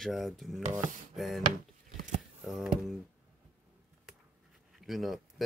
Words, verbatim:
Do not bend. Um, do not